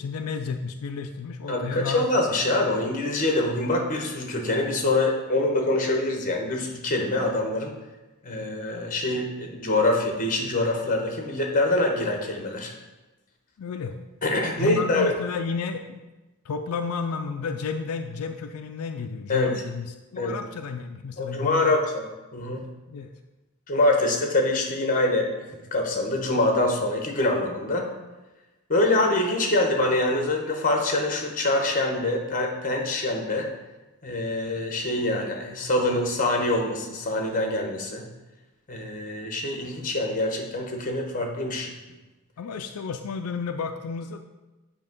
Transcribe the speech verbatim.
içinde mezzetmiş, birleştirmiş. Tabii kaçınılmaz bir şey abi. O İngilizceye de bugün bak bir sürü kökeni, bir sonra onu da konuşabiliriz yani. Bir sürü kelime adamların e, şey coğrafya, değişik coğrafyalardaki milletlerden giren kelimeler. Öyle. Ne? Evet. Yine toplanma anlamında cemden, cem kökeninden geliyor. Evet. Bu evet. Arapçadan gelmiş mesela. Cuma Arapça. Hı -hı. Evet. Cumartesi de tabii işte yine aynı kapsamda Cuma'dan sonraki gün anlamında. Böyle abi ilginç geldi bana yani özellikle Farsçanın şu çarşembe, pençşembe e, şey yani salının sani olması, saniden gelmesi e, şey ilginç yani gerçekten kökeni farklıymış. Ama işte Osmanlı dönemine baktığımızda